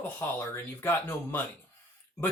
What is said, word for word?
a holler and you've got no money.